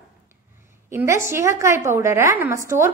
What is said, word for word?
இந்த சீகக்காய் பவுடரை நம்ம ஸ்டோர்